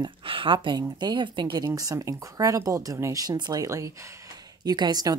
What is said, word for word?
Hopping. They have been getting some incredible donations lately. You guys know